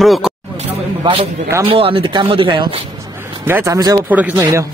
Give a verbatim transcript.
काम हो अनि काम देखायौँ गाइस हामी चाहिँ अब फोटो खिच्न हिँड्यौँ